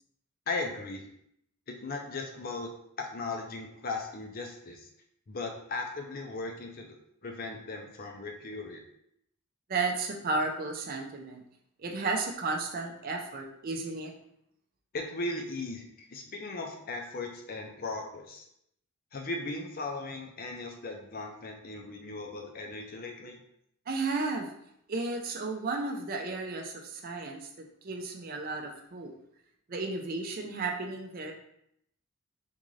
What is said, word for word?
I agree. It's not just about acknowledging class injustice, but actively working to prevent them from recurring. That's a powerful sentiment. It has a constant effort, isn't it? It really is. Speaking of efforts and progress, have you been following any of the advancement in renewable energy lately? I have. It's uh, one of the areas of science that gives me a lot of hope. The innovation happening there.